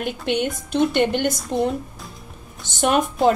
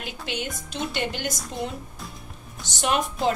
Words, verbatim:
garlic paste, two tablespoons soft powder